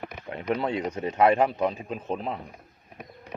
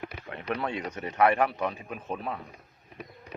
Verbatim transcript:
ไปเพิ่นมาอีกก็สิได้ถ่ายทำตอนที่เพิ่นขนมา